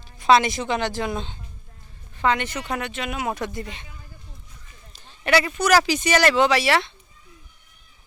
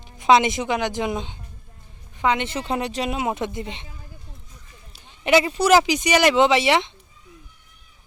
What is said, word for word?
পানি শুকানোর জন্য পানি শুকানোর জন্য মোটর দিবে। এটা কি পুরা পিছিয়ে লাইব ভাইয়া?